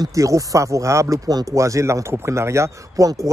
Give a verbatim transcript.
terreau favorable pour encourager l'entrepreneuriat, pour encourager